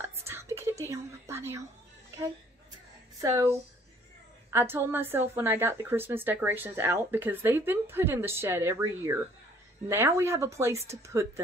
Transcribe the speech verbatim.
it's time to get it down by now, okay? So I told myself when I got the Christmas decorations out, because they've been put in the shed every year, now we have a place to put them.